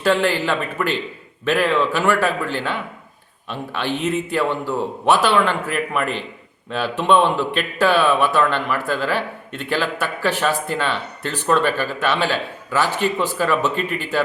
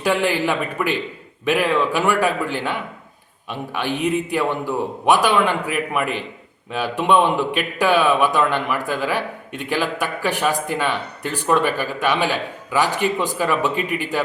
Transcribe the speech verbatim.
ಇಷ್ಟಲ್ಲೇ ಇಲ್ಲ ಬಿಟ್ಬಿಡಿ ಬೇರೆ ಕನ್ವರ್ಟ್ ಆಗಿಬಿಡ್ಲಿನಾ ಹಂಗೆ ಈ ರೀತಿಯ ಒಂದು ವಾತಾವರಣ ಕ್ರಿಯೇಟ್ ಮಾಡಿ ತುಂಬ ಒಂದು ಕೆಟ್ಟ ವಾತಾವರಣ ಮಾಡ್ತಾ ಇದ್ದಾರೆ. ಇದಕ್ಕೆಲ್ಲ ತಕ್ಕ ಶಾಸ್ತಿನ ತಿಳಿಸ್ಕೊಡ್ಬೇಕಾಗತ್ತೆ. ಆಮೇಲೆ ರಾಜಕೀಯಕ್ಕೋಸ್ಕರ ಬಕೆಟ್ ಹಿಡಿತಾ